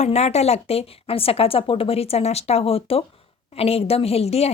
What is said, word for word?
भन्नाट लागते आणि सकाळचा पोटभरीचा नाश्ता होतो आणि एकदम हेल्दी आहे.